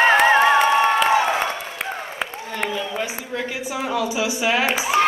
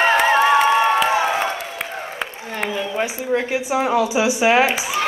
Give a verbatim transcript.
And Wesley Ricketts on alto sax.